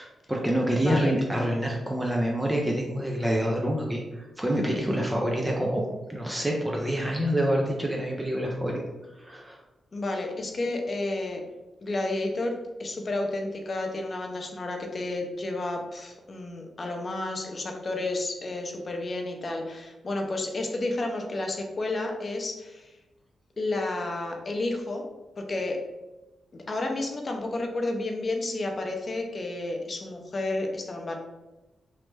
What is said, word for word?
Porque no quería arruin- Vale. arruinar como la memoria que tengo de Gladiador uno, que fue mi película favorita como, no sé, por diez años debo haber dicho que era mi película favorita. Vale, es que eh, Gladiator es súper auténtica, tiene una banda sonora que te lleva pf, mm, a lo más, los actores eh, súper bien y tal. Bueno, pues esto dijéramos que la secuela es la, el hijo, porque ahora mismo tampoco recuerdo bien bien si aparece que su mujer estaba embarazada